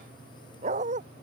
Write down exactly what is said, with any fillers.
(no speech)